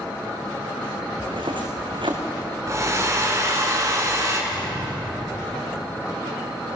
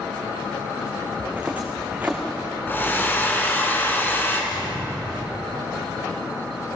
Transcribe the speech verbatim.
(no speech)